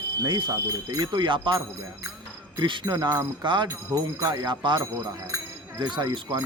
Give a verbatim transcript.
नहीं साधु रहते। ये तो व्यापार हो गया, कृष्ण नाम का ढोंग का व्यापार हो रहा है, जैसा इस्कॉन